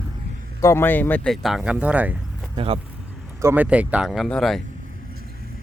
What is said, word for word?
ก็ไม่ไม่แตกต่างกันเท่าไหร่นะครับก็ไม่แตกต่างกันเท่าไหร่